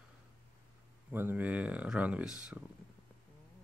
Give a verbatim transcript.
when we run with